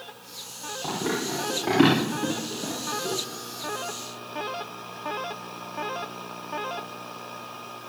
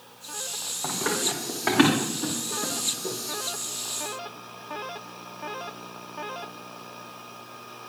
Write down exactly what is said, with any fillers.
(no speech)